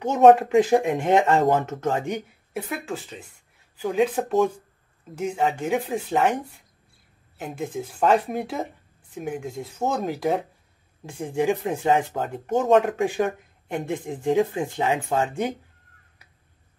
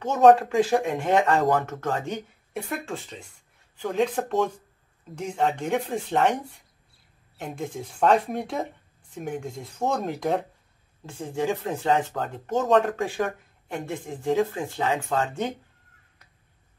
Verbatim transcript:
poor water pressure, and here I want to draw the effective stress. So let's suppose these are the reference lines, and this is five meter, similarly this is four meter. This is the reference lines for the pore water pressure, and this is the reference line for the